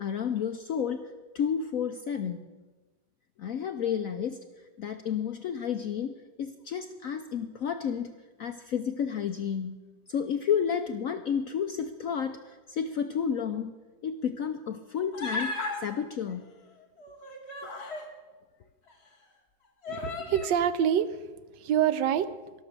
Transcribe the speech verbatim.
around your soul two four seven. I have realized that emotional hygiene is just as important as physical hygiene. So, if you let one intrusive thought sit for too long, it becomes a full time saboteur. Exactly, you are right.